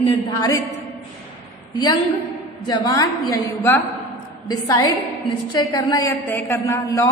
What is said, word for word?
निर्धारित, यंग जवान या युवा, डिसाइड निश्चय करना या तय करना,